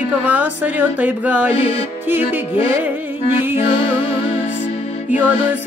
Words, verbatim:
Pavasario taip gali tik genijus juodus